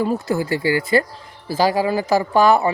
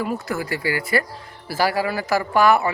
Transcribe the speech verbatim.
মুক্ত হতে পেরেছে, যার কারণে তার পা